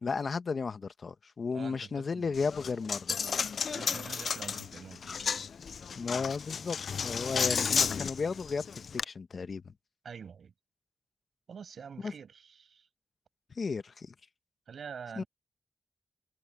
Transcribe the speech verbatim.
لا انا حتى دي ما حضرتهاش اه انت ومش نازل لي فاتك غياب غير مره. هتطلع ضد نار دلوقتي. ما بالظبط، هو يعني هما كانوا بياخدوا غياب في السكشن تقريبا. ايوه ايوه. خلاص يا عم بس خير. خير خير. خلينا